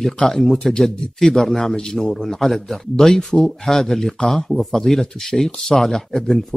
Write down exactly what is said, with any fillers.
لقاء متجدد في برنامج نور على الدرب. ضيف هذا اللقاء هو فضيلة الشيخ صالح بن